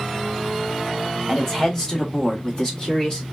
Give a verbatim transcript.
At its head stood a board with this curious